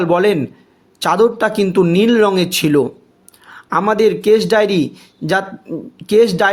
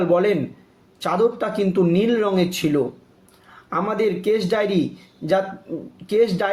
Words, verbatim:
বলেন, চাদরটা কিন্তু নীল রঙের ছিল। আমাদের কেস ডায়েরি যা কেস ডায়েরি